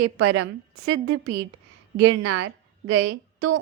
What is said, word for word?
के परम सिद्ध पीठ गिरनार गए तो